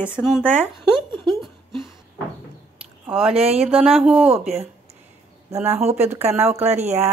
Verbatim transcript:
Se não der... Olha aí, Dona Rúbia. Dona Rúbia do canal Clarear.